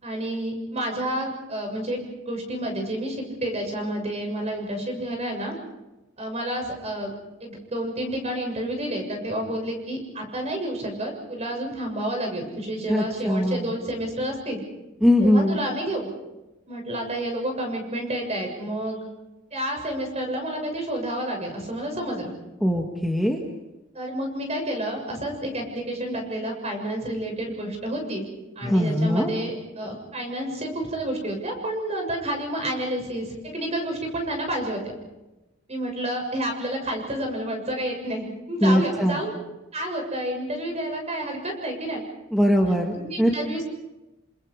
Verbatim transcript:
आणि माझ्या अ, म्हणजे गोष्टीमध्ये जे मी शिकते त्याच्यामध्ये मला इंटर्नशिप घ्यायला आहे ना, अ, मला असं अ, एक दोन तीन ठिकाणी इंटरव्ह्यू दिले. तर तेव्हा बोलले, की "आता नाही घेऊ शकत. तुला अजून थांबावं लागेल. तुझे जेव्हा शेवटचे अच्छा. दोन सेमेस्टर असतील, हं, तेव्हा हं. तुला आम्ही घेऊ." म्हटलं आता हे लोकं कमिटमेंट देत आहेत. मग त्या सेमेस्टरला मला काहीतरी शोधावं लागेल असं मला समजलं. ओके. तर मग मी काय केलं, असंच एक ॲप्लिकेशन टाकलेलं फायनान्स रिलेटेड गोष्ट होती आणि हां, हां. त्याच्यामध्ये अ, फायनान्सच्या खूप साऱ्या गोष्टी होत्या. पण नंतर खाली मग एनालिसिस, टेक्निकल गोष्टी पण त्यांना पाहिजे होत्या. मी म्हटलं, "हे आपल्याला खालचं जमेल, वरचं काही येत नाही. जाऊया, अच्छा. जाऊन काय होतंय, इंटरव्ह्यू द्यायला काय हरकत नाही, की नाही?" तर बरोबर. मग मी म्हणजे इंटरव्ह्यूज